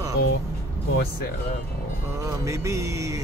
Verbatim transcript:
or or uh, or uh, maybe